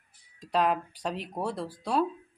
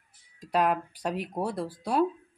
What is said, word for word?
किताब सभी को दोस्तों